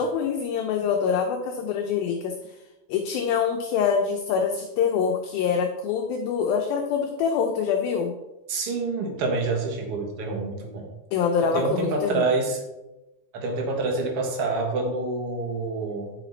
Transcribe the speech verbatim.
ruinzinha, mas eu adorava Caçadora de Relíquias. E tinha um que era de histórias de terror, que era Clube do. Eu acho que era Clube do Terror, tu já viu? Sim, também já assisti Clube do Terror, muito bom. Eu Até adorava um Clube tempo do Terror. atrás, até um tempo atrás ele passava no